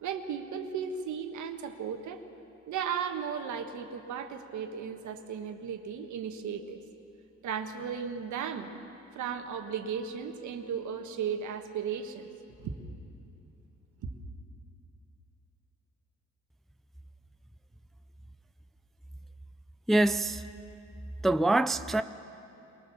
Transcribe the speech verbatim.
When people feel seen and supported, they are more likely to participate in sustainability initiatives, transferring them from obligations into a shared aspirations. Yes, the what strikes